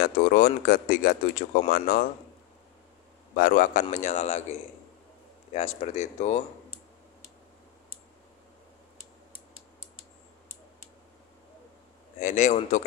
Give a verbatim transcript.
turun ke tiga puluh tujuh koma nol baru akan menyala lagi. Ya, seperti itu. Ini untuk